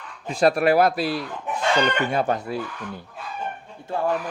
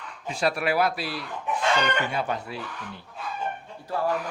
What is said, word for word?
bisa terlewati, selebihnya pasti ini. Itu awal